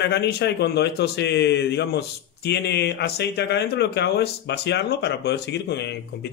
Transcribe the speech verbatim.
la canilla y cuando esto se, digamos, tiene aceite acá adentro, lo que hago es vaciarlo para poder seguir con, eh, compitiendo.